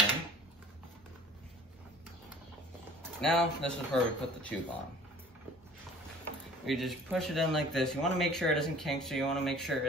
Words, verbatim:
Okay. Now, this is where we put the tube on. You just push it in like this. You want to make sure it doesn't kink, so you want to make sure